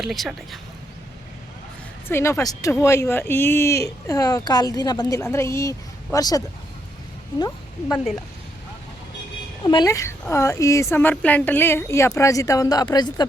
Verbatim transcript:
ಬರ್ಲಿಕ್ಕೆ ಸ್ಟಾರ್ಟ್ ಆಗಿ. ಸೊ ಇನ್ನೂ ಫಸ್ಟ್ ಹೂವು ಇವ ಈ ಕಾಲ ದಿನ ಬಂದಿಲ್ಲ, ಅಂದರೆ ಈ ವರ್ಷದ ಇನ್ನೂ ಬಂದಿಲ್ಲ. ಆಮೇಲೆ ಈ ಸಮ್ಮರ್ ಪ್ಲ್ಯಾಂಟಲ್ಲಿ ಈ ಅಪರಾಜಿತ ಒಂದು ಅಪರಾಜಿತ